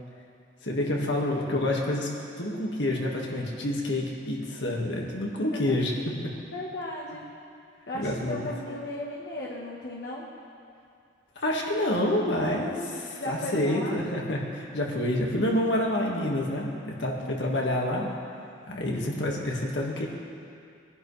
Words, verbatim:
Você vê que eu falo que eu gosto de coisas tudo com queijo, né? Praticamente cheesecake, pizza, né? Tudo com queijo. Verdade. Eu Eu acho que gosto teu muito. catupiry é mineiro, não tem não? Acho que não, mas Já foi pra aceita. lá? Já foi, já foi. Meu irmão mora lá em Minas, né? Ele tá, foi trabalhar lá. Aí ele sempre traz, ele sempre traz um queijo.